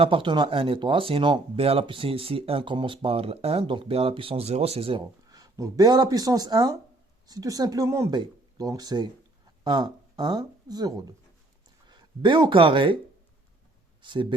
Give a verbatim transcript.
appartenant à un étoile, sinon B à la puissance, si un commence par un, donc B à la puissance zéro, c'est zéro. Donc B à la puissance un, c'est tout simplement B. Donc c'est un, un, zéro, deux. B au carré, c'est B